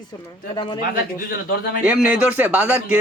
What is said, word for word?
এমনি ধরছে বাজার